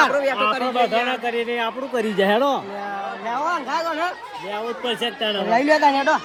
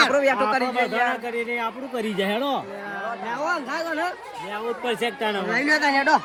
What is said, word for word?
આપણું કરી જાય હેડો લેવા અંખા તો ને લેવો જ પડશે હેડો.